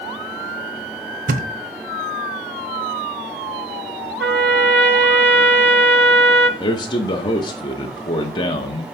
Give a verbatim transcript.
There stood the host that had poured down,